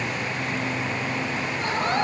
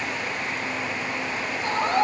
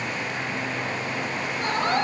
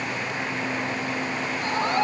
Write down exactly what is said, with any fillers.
(no speech)